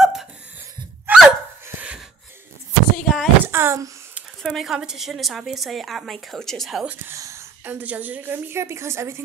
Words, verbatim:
up. Ah! So you guys, um, for my competition, it's obviously at my coach's house, and the judges are going to be here because everything